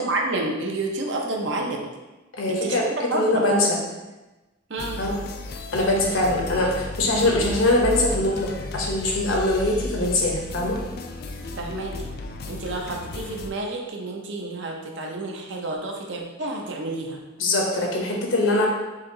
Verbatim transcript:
معلم اليوتيوب افضل معلم. انا بنسى انا بنسى فعلا. انا مش عشان مش عشان انا بنسى في النقطه، عشان مش من اولوياتي فبنساها. فاهمه فاهماكي. انت لو حطيتيه في دماغك ان انت هتتعلمي الحاجه وتقفي تعمليها هتعمليها بالظبط. لكن حته ان انا